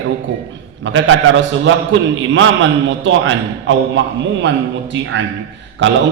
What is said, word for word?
ruku. Maka kata Rasulullah, kun imaman muto'an au ma'muman muti'an. Kalau